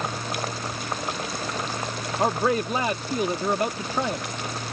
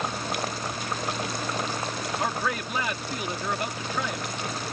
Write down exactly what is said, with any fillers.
Our brave lads feel that they're about to triumph.